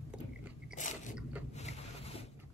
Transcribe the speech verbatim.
(no speech)